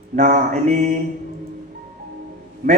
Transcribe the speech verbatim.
Nah, ini